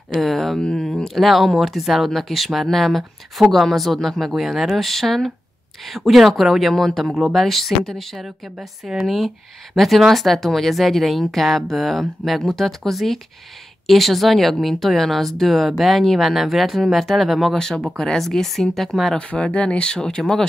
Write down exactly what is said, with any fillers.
ö, leamortizálódnak, és már nem fogalmazódnak meg olyan erősen. Ugyanakkor, ahogyan mondtam, globális szinten is erről kell beszélni, mert én azt látom, hogy ez egyre inkább megmutatkozik, és az anyag, mint olyan, az dől be, nyilván nem véletlenül, mert eleve magasabbak a rezgésszintek már a Földön, és hogyha magas